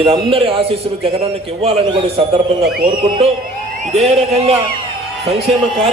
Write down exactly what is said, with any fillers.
మీరందరి ఆశీస్సులు జగనన్నకి ఇవ్వాలని కూడా సందర్భంగా కోరుకుంటూ ఇదే రకంగా సంక్షేమ